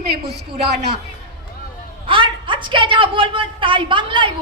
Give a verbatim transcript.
में मुस्कुराना। আর আজকে যা বলবো তাই বাংলায়